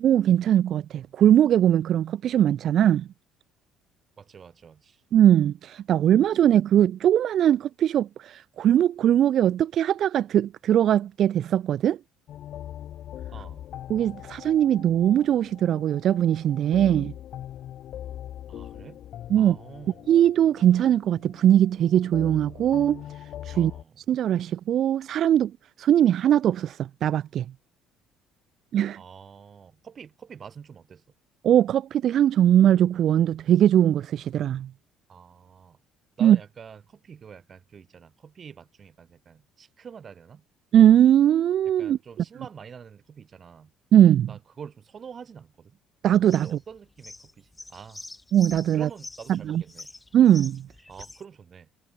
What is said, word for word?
오, 괜찮을 것 같아. 골목에 보면 그런 커피숍 많잖아. 맞지, 맞지, 맞지. 음, 나 얼마 전에 그 조그만한 커피숍 골목 골목에 어떻게 하다가 드, 들어가게 됐었거든? 어. 거기 사장님이 너무 좋으시더라고, 여자분이신데. 아, 그래? 아, 어, 어. 거기도 괜찮을 것 같아. 분위기 되게 조용하고, 주인 어. 친절하시고, 사람도, 손님이 하나도 없었어, 나밖에. 아, 커피, 커피 맛은 좀 어땠어? 오, 커피도 향 정말 좋고, 원두 되게 좋은 거 쓰시더라. 아, 음, 나는 약간 커피 그거 약간 그 있잖아. 커피 맛 중에 약간 약간 시큼하다 해야 되나? 음, 약간 좀 신맛 많이 나는 커피 있잖아. 음, 나 그걸 좀 선호하진 않거든. 나도, 그 나도. 어떤 느낌의 커피지? 아, 어, 나도, 나도. 그러면 나도 잘 먹겠네. 음. 아, 그럼 좋네.